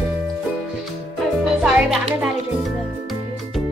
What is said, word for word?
I'm so sorry, but I'm about to drink the